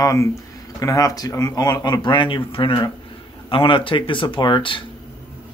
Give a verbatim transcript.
I'm gonna have to, I'm on, on a brand new printer, I want to take this apart